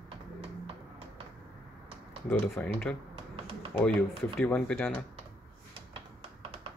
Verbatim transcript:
दो दफ़ा एंटर और यू फिफ्टी वन पे जाना।